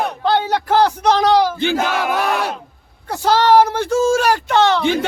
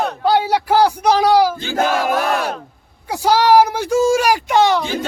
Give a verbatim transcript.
ਭਾਈ ਲੱਖਾ ਸਦਾਣਾ ਜਿੰਦਾਬਾਦ। ਕਿਸਾਨ ਮਜ਼ਦੂਰ ਏਕਤਾ